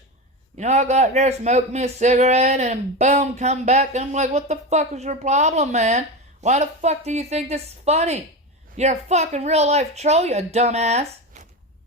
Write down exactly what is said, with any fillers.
You know, I got there, smoked me a cigarette, and boom, come back, and I'm like, what the fuck is your problem, man? Why the fuck do you think this is funny? You're a fucking real-life troll, you dumbass.